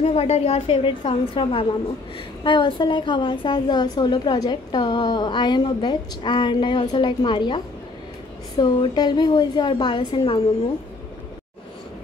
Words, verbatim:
What are your favorite songs from Mamamoo? I also like Hawaasa's uh, solo project, uh, I Am a Bitch, and I also like Maria. So tell me, who is your bias in Mamamoo?